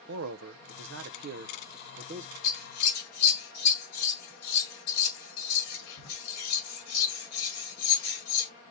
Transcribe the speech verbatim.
Moreover, it does not appear that those